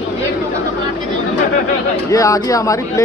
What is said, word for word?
ये आ गई हमारी प्लेट।